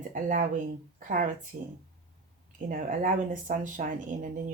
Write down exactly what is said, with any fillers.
allowing clarity, you know, allowing the sunshine in, and then you